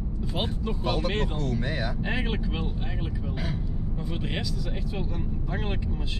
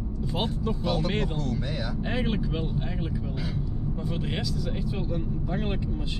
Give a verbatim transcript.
valt het nog valt wel mee. Het nog dan. Goed mee, hè? Eigenlijk wel, eigenlijk wel. Maar voor de rest is dat echt wel een bangelijke machine.